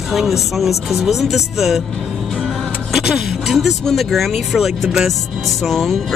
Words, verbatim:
playing this song is because wasn't this the... didn't this win the Grammy for, like, the best song?